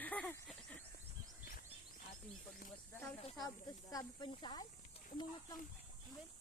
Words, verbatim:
Ating pagmasdan. Sabi, sabi, sabi pa niya saan? Umangat lang.